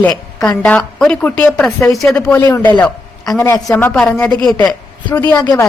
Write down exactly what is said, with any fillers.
ല്ലേ കണ്ട ഒരു കുട്ടിയെ പ്രസവിച്ചതുപോലെയുണ്ടല്ലോ. അങ്ങനെ അച്ചമ്മ പറഞ്ഞത് കേട്ട് ശ്രുതിയാകെ